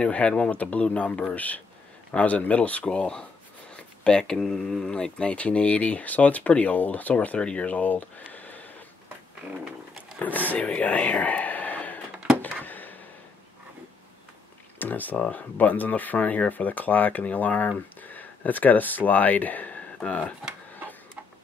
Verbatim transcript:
We had one with the blue numbers when I was in middle school back in like nineteen eighty, so it's pretty old. It's over thirty years old. Let's see what we got here. That's the buttons on the front here for the clock and the alarm. It's got a slide uh,